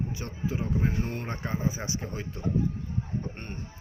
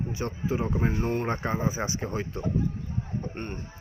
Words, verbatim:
যত রকমের নোংরা কাজ আছে আজকে হয়তো হুম